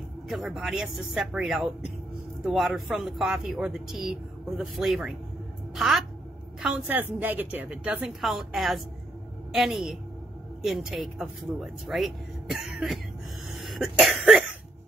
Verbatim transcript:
because our body has to separate out the water from the coffee or the tea or the flavoring. Pop counts as negative. It doesn't count as any intake of fluids, right?